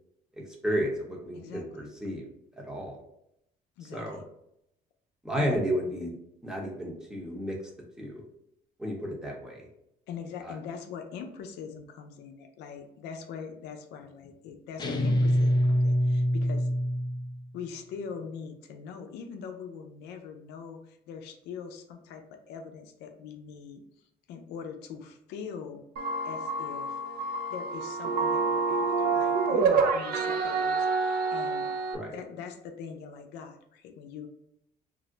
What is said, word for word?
experience and what we can Exactly. perceive at all. Exactly. So my idea would be not even to mix the two when you put it that way. And exact Uh, and that's where empressism comes in at, like, that's where that's where, like, it that's where empressism comes in, because we still need to know, even though we will never know, there's still some type of evidence that we need in order to feel as if there is something that we're after. Like, you know, when you see things, and right. that that's the thing in like God, right? When you